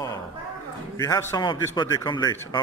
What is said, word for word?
Oh, we have some of this, but they come late.